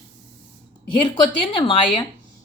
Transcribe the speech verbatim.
Гіркоти немає.